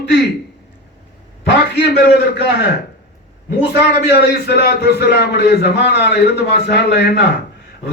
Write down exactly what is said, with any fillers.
பாக்கியம் பெறுவதற்காக மூசா நபி அலைஹிஸ்ஸலாத்து வஸ்ஸலாம் உடைய ஜமானால இருந்து மாஷா அல்லாஹ் என்ன